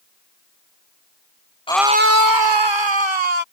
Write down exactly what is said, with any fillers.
(no speech)